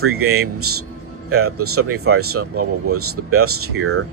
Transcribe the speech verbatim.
Free games at the seventy-five cent level was the best here.